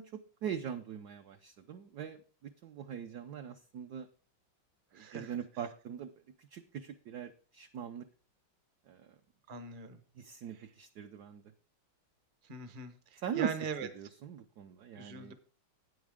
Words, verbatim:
Çok heyecan duymaya başladım ve bütün bu heyecanlar aslında, hani, geri dönüp baktığımda böyle küçük küçük birer pişmanlık, eee, Anlıyorum. hissini pekiştirdi bende. Hı hı. Sen nasıl Yani, evet, hissediyorsun bu konuda? Yani üzüldüm.